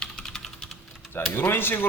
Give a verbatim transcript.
자, 이런 식으로